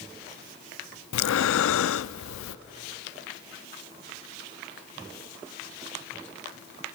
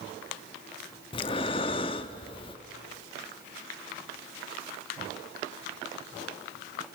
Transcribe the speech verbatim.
(no speech)